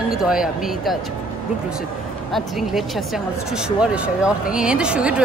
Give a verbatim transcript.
ngi do ya mi da group lu shi a tring let chasang al chu shuwa re sha yo. Ngi end shu